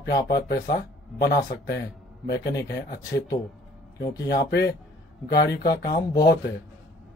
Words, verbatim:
यहाँ पर पैसा बना सकते हैं। मैकेनिक हैं अच्छे तो, क्योंकि यहाँ पे गाड़ी का काम बहुत है।